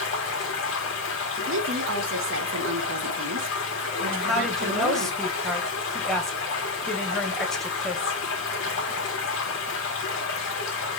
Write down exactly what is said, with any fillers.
Lizzie also said some unpleasant things. And how did you know, sweetheart? He asked, giving her an extra kiss.